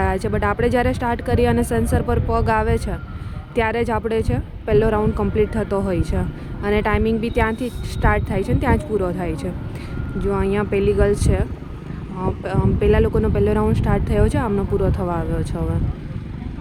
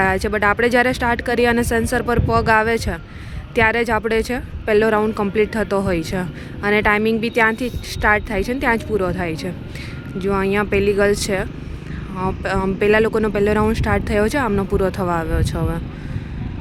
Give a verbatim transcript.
છે, બટ આપણે જ્યારે સ્ટાર્ટ કરીએ અને સેન્સર પર પગ આવે છે ત્યારે જ આપણે છે પહેલો રાઉન્ડ કમ્પ્લીટ થતો હોય છે અને ટાઈમિંગ બી ત્યાંથી સ્ટાર્ટ થાય છે ને ત્યાં જ પૂરો થાય છે. જો અહીંયા પહેલી ગર્લ્સ છે, પહેલાં લોકોનો પહેલો રાઉન્ડ સ્ટાર્ટ થયો છે, આમનો પૂરો થવા આવ્યો છે હવે.